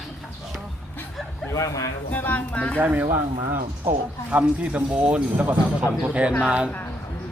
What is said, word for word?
ไม่ว่างมาครับผมไม่ว่างมาไม่ใช่ไม่ว่างมาก็ทำที่ตำบลแล้วก็ส่งตัวแทนมา